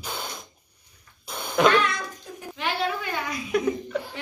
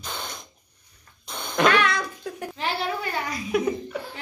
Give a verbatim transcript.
मैं करूँ